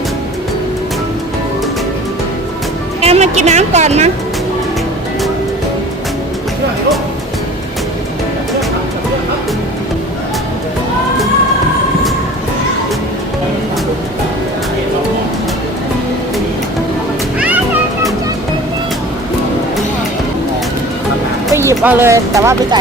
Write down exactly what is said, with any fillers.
แอมมากินน้ำก่อนนะไปหยิบเอาเลยแต่ว่าไปจ่าย